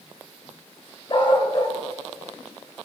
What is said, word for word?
(no speech)